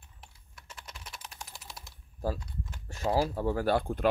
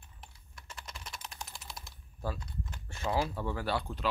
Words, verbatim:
Dann schauen, aber wenn der Akku drauf